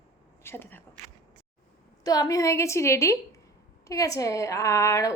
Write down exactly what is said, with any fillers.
সাথে থাকো। তো আমি হয়ে গেছি রেডি, ঠিক আছে। আর